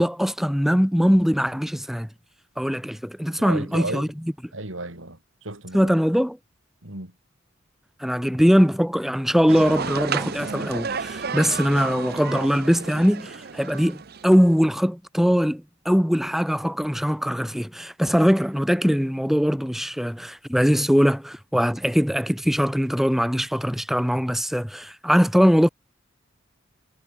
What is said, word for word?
ده اصلا مم- ممضي مع الجيش السنه دي. اقول لك ايه الفكره، انت تسمع عن اي ايوه تي اي؟ ايوه طيب، ايوه ايوه شفته من سمعت عن فترة. الموضوع؟ مم. انا جديا بفكر يعني ان شاء الله، يا رب يا رب اخد اعفاء من الاول. بس ان انا لو لا قدر الله لبست يعني، هيبقى دي اول خطه، اول حاجه هفكر، مش هفكر غير فيها. بس على فكره انا متاكد ان الموضوع برضو مش مش بهذه السهوله، واكيد اكيد في شرط ان انت تقعد مع الجيش فتره تشتغل معاهم. بس عارف طالما الموضوع